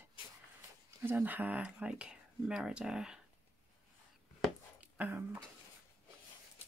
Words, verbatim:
I've done her like Merida um,